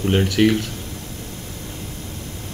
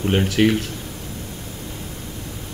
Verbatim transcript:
coolant seals,